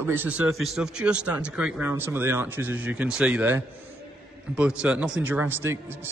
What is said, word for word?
bits of surface stuff just starting to creep around some of the arches, as you can see there, but uh, nothing drastic.